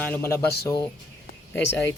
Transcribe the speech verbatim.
lumalabas. So guys, ay